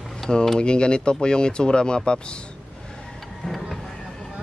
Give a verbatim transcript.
So maging ganito po yung itsura mga paps.